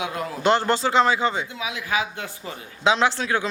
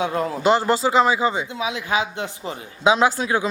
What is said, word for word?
দশ বছর কামাই খাবে মালিক হাত দশ করে। দাম রাখছেন কিরকম?